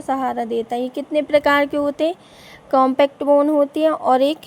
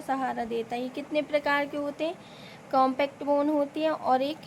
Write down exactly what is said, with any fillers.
सहारा देता है। ये कितने प्रकार के होते हैं, कॉम्पैक्ट बोन होती है और एक